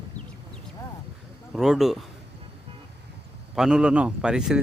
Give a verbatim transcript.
road పనులను పరిశీలి